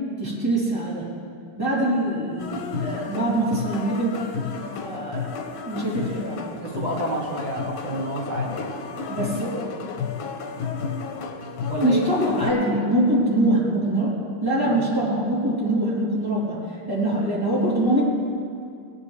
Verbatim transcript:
تشتري السعادة. بعد بعد ما تصل المدن مش هتفرق بس تبقى طبعا شوية يعني أكتر من الوضع عادي بس مش طمع عادي ممكن طموح ممكن نرى لا لا مش طمع ممكن طموح ممكن رغبة لأنه لأن هو برضه مامي